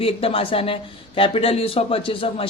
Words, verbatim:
एकदम आसान है। Capital use for purchase of machine